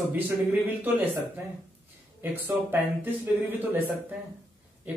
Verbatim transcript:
बीस डिग्री भी तो ले सकते हैं, एक सौ पैंतीस डिग्री भी तो ले सकते हैं,